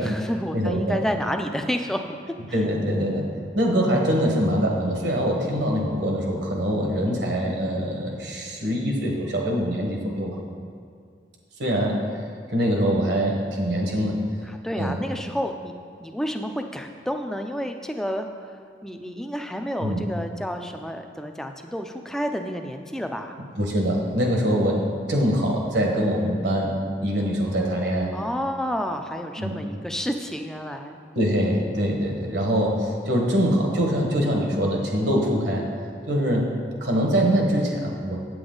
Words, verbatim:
我该应该在哪里的那种。对对对对对，那个歌还真的是蛮感动的。虽然我听到那首歌的时候，可能我人才呃十一岁左右，小学五年级左右吧。虽然是那个时候我还挺年轻的，啊，对呀，那个时候你你为什么会感动呢？因为这个你你应该还没有这个叫什么怎么讲情窦初开的那个年纪了吧？不是的，那个时候我正好在跟我们班一个女生在谈恋爱。哦，还有这么一个事情，原来。对对对对，然后就是正好就像就像你说的情窦初开，就是可能在那之前啊，我